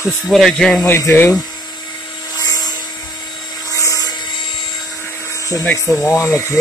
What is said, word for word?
This is what I generally do. So it makes the lawn look really